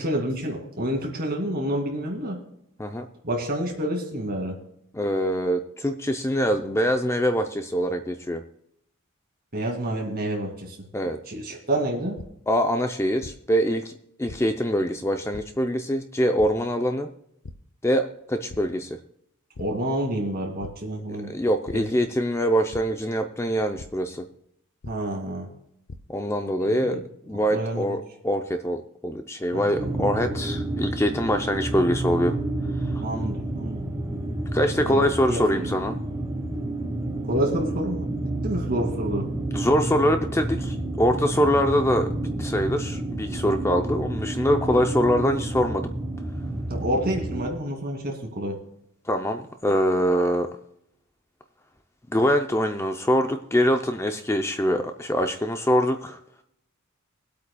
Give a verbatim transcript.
oynadığım için oyunu Türkçe oynadım da ondan bilmiyorum da. Aha. Başlangıç playlist diyeyim bari. Ee, Türkçesini yaz. Beyaz Meyve Bahçesi olarak geçiyor. Beyaz Meyve, meyve Bahçesi. Evet. Şıklar neydi? A. Anaşehir. B. İlk, ilk eğitim bölgesi, başlangıç bölgesi. C. Orman alanı. D. Kaçış bölgesi. Orman alanı diyeyim bari. Bahçeden. Ee, yok. İlk eğitim ve başlangıcını yaptığın yermiş burası. Ha. Ondan dolayı White or, Orchid oluyor. Şey, White Orchid ilk eğitim başlangıç bölgesi oluyor. Birkaç da kolay soru sorayım sana. Kolay soru soru mu? Bitti mi zor soruları? Zor soruları bitirdik. Orta sorularda da bitti sayılır. Bir iki soru kaldı. Onun dışında kolay sorulardan hiç sormadım. Ortaya bitirme hadi. Ondan sonra geçersin kolay. Tamam. Ee, Gwent oyununu sorduk. Geralt'ın eski eşi ve aşkını sorduk.